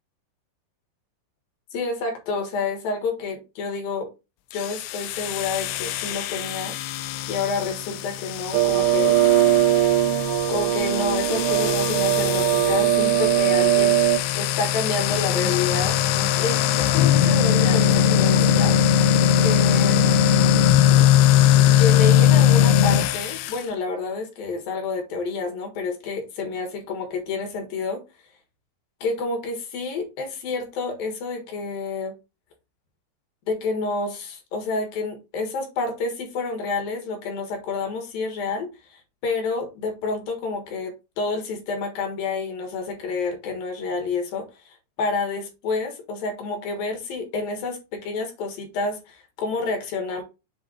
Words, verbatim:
Sí, exacto, o sea, es algo que yo digo, yo estoy segura de que sí lo tenía y ahora resulta que no, como que, como que no, esas cosas no se me hacen lógicas, siento que alguien está cambiando la realidad. Eh, yo estoy muy segura de eso que lo decía, que, que leí en alguna parte, bueno, la verdad es que es algo de teorías, ¿no? Pero es que se me hace como que tiene sentido, que como que sí es cierto eso de que de que nos, o sea, de que esas partes sí fueron reales, lo que nos acordamos sí es real, pero de pronto como que todo el sistema cambia y nos hace creer que no es real y eso, para después, o sea, como que ver si en esas pequeñas cositas, cómo reacciona.